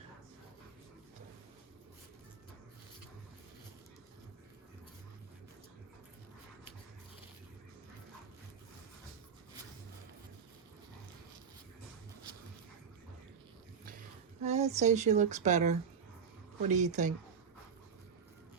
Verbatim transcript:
I'd say she looks better. What do you think?